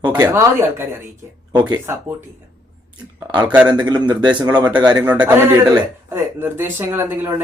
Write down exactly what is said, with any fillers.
പരമാവധി ആൾക്കാരെ അറിയിക്കുക, ഓക്കെ, സപ്പോർട്ട് ചെയ്യുക. ആൾക്കാർ എന്തെങ്കിലും നിർദ്ദേശങ്ങളോ മറ്റോ കാര്യങ്ങളോ കമന്റ് ചെയ്യട്ടല്ലേ? അതെ, നിർദ്ദേശങ്ങൾ എന്തെങ്കിലും